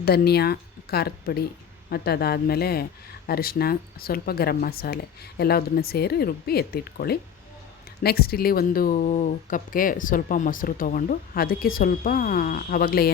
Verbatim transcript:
ಧನಿಯಾ, ಖಾರದ ಪುಡಿ ಮತ್ತು ಅದಾದಮೇಲೆ ಅರಿಶಿನ, ಸ್ವಲ್ಪ ಗರಂ ಮಸಾಲೆ ಎಲ್ಲದನ್ನು ಸೇರಿ ರುಬ್ಬಿ ಎತ್ತಿಟ್ಕೊಳ್ಳಿ. ನೆಕ್ಸ್ಟ್ ಇಲ್ಲಿ ಒಂದು ಕಪ್ಗೆ ಸ್ವಲ್ಪ ಮೊಸರು ತೊಗೊಂಡು ಅದಕ್ಕೆ ಸ್ವಲ್ಪ ಆವಾಗಲೇ